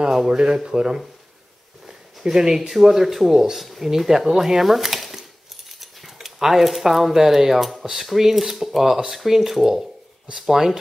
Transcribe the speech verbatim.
Uh, where did I put them? You're going to need two other tools. You need that little hammer. I have found that a, a, screen, uh, a screen tool, a spline